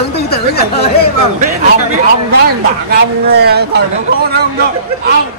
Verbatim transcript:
tư tưởng rồi. Ông ông có bạn ông thời nó khó đó không đâu. Ông